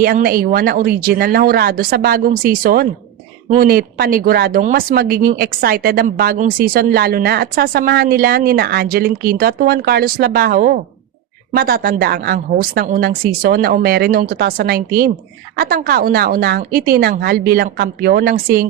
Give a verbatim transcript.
ang naiwan na original na hurado sa bagong season. Ngunit paniguradong mas magiging excited ang bagong season lalo na at sasamahan nila nina Angeline Quinto at Juan Carlos Labajo. Matatanda ang host ng unang season na umere noong two thousand nineteen at ang kauna-unahang itinanghal bilang kampiyon ng Sing